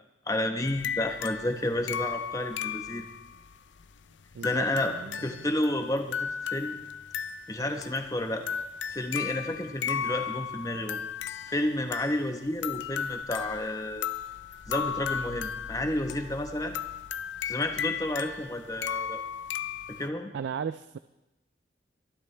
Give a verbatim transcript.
على مين؟ ده احمد زكي يا باشا، ده عبقري ابن اللذين. ده انا انا شفت له برضه حته فيلم، مش عارف سمعته ولا لا. فيلمين انا فاكر، فيلمين دلوقتي جم في دماغي اهو. فيلم معالي الوزير وفيلم بتاع آه، زوجة رجل مهم. معالي الوزير ده مثلا، سمعت دول طبعا، عارفهم ولا لا؟ فاكرهم؟ انا عارف